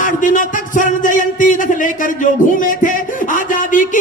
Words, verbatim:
आठ दिनों तक स्वर्ण जयंती रथ लेकर जो घूमे थे आजादी की